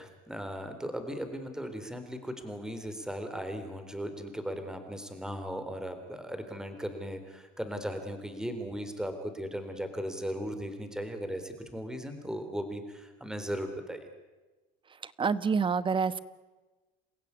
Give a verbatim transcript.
अ, तो अभी अभी मतलब रिसेंटली कुछ मूवीज़ इस साल आई हों जो जिनके बारे में आपने सुना हो और आप रिकमेंड करने करना चाहती हो कि ये मूवीज़ तो आपको थिएटर में जाकर ज़रूर देखनी चाहिए। अगर ऐसी कुछ मूवीज़ हैं तो वो भी हमें ज़रूर बताइए? अ, जी हाँ, अगर ऐस